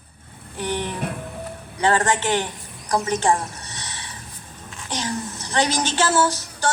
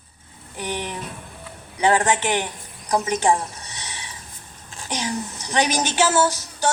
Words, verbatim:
Eh, la verdad que complicado. Eh, reivindicamos todo